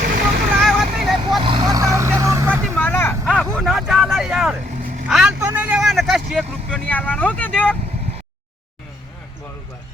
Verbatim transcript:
હું ના ચાલે યાર હાલ તો નહીં લેવાને કશું એક રૂપિયો નહીં આલવાનો કે દો બરોબર